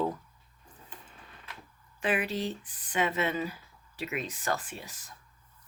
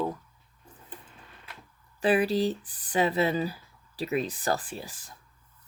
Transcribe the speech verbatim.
thirty-seven degrees Celsius.